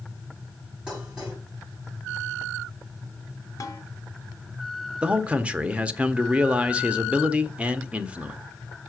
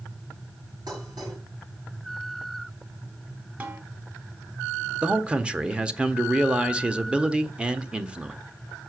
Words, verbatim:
The whole country has come to realize his ability and influence.